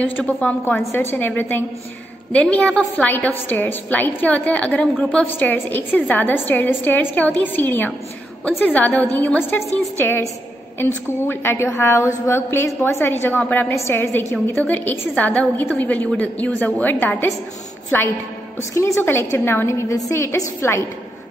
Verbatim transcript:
used to perform concerts and everything. Then we have a flight of stairs. Flight क्या होता है? अगर हम group of stairs, एक से ज़्यादा stairs, stairs क्या होती हैं? सीढ़ियाँ, उनसे ज़्यादा होती हैं. You must have seen stairs in school, at your house, workplace, बहुत सारी जगहों पर आपने stairs देखी होंगी. तो अगर एक से ज़्यादा होगी तो we will use a word that is flight. उसके लिए जो collective noun है we will say it is flight.